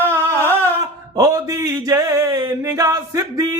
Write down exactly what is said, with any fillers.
ਉਹਦੀ ਜੇ ਨਿਗਾਹ ਸਿੱਧੀ